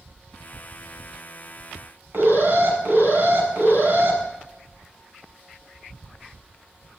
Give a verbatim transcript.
(no speech)